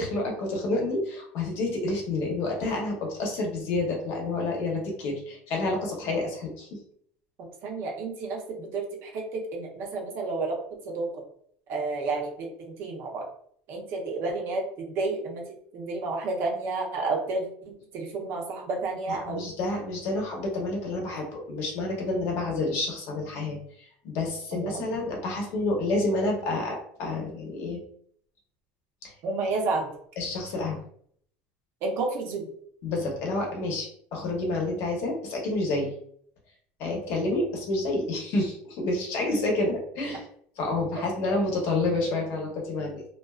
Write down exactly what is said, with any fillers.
تخنقك وتخنقني وهتبتدي تقرفني، لإن وقتها أنا هابقى باتأثّر بزيادة، فلأ اللي هو لأ يالّا take care خلّيها علاقة سطحية أسهل. طب ثانية، أنتِ نَفْسِك بترضي بحتّة إن مثلًا مثلًا لو علاقة صداقة آآ يعني بين بنتين مع بعض، أنتِ هتقبلي إن هي تتضايق لمّا أنتِ تنزلي مع واحدة تانية أو تاخدي التليفون مع صاحبة تانية لأ أو مش ده مش ده نوع حُب التملُّك اللي أنا باحبه، مش معنى كده إن أنا باعزل الشخص عن الحياة، بس أيوه. مثلًا باحس إنه لازم أنا أبقى أبقى يعني إيه مميزة عندِك. الشخص الأهم. الcomfort zone. بالضبط، اللي هو ماشي اخرجي مع اللي أنتِ عايزاه، بس أكيد مش زيي، آآ اتكلّمي بس مش زيي مش عايزة كده، فآه باحس إن أنا متطلّبة شوية في علاقاتي مع الناس.